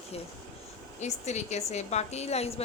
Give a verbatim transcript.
देखिए इस तरीके से। बाकी लाइंस